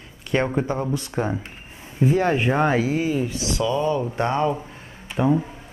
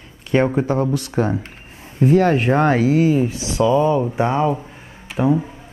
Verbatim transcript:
que é o que eu estava buscando. Viajar aí, sol e tal, então